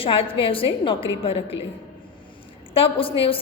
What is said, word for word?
शायद मैं उसे नौकरी पर रख ले। तब उसने उसे